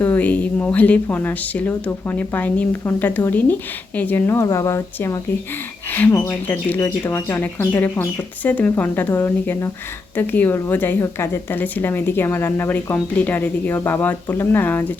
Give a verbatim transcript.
তো এই মোবাইলে ফোন আসছিল, তো ফোনে পাইনি, ফোনটা ধরিনি, এই জন্য ওর বাবা হচ্ছে আমাকে মোবাইলটা দিল যে তোমাকে অনেকক্ষণ ধরে ফোন করতেছে, তুমি ফোনটা ধরোনি কেন। তো কী বলবো, যাই হোক কাজের তালে ছিলাম। এদিকে আমার রান্নাবাড়ি কমপ্লিট, আর এদিকে ওর বাবা বললাম না যে